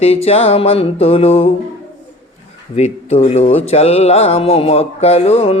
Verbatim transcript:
చామంతులు విత్తులు చల్లాము మొక్కలు